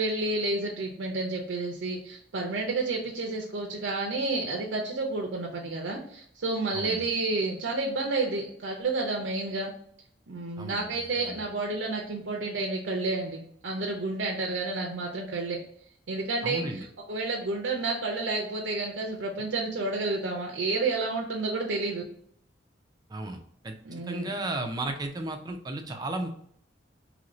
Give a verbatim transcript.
వెళ్లి laser treatment అని చెప్పేసేసి పర్మనెంట్‌గా చేపిచ్చేసేసుకోవచ్చు కానీ, అది ఖర్చుతో కూడుకున్న పని గదా! సో, అవునండి. మళ్ళిది చాలా ఇబ్బందయిద్ది. కళ్ళు గదా మెయిన్‌గా. హ్మ్. అవునండి. నాకైతే నా బాడీలో నాకు ఇంపార్టెంట్ అయినవి కళ్ళే అండి. అందరూ గుండె అంటారు గానీ, నాకు మాత్రం కళ్ళే. ఎందుకంటే, అవునండి. ఒకవేళ గుండున్నా, కళ్ళు లేకపోతే గనక అసలు ప్రపంచాన్ని చూడగలుగుతామా? ఏది ఎలా ఉంటుందో గూడా తెలీదు. అవును. హ్మ్. ఖచ్చితంగా మనకైతే మాత్రం కళ్ళు చాలా ము